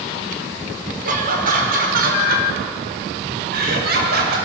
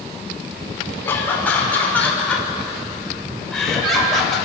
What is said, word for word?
(no speech)